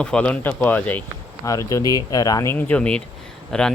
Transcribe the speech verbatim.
ফলনটা পাওয়া যায়। আর যদি রানিং জমির রানিং